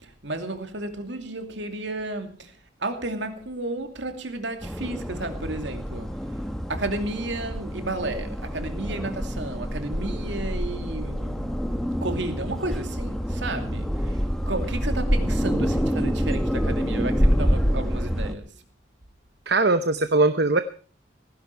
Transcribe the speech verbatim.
Mas eu não gosto de fazer todo dia. Eu queria alternar com outra atividade física, sabe? Por exemplo, academia e balé, academia e natação, academia e corrida, uma coisa assim, sabe? O que, que você tá pensando assim de fazer diferente da academia? Vai que você me dá uma- algumas ideias. Caramba, você falou uma coisa legal.